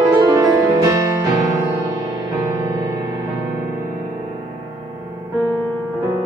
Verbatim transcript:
(no speech)